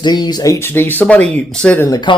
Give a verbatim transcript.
Ds, H Ds. Somebody said in the comments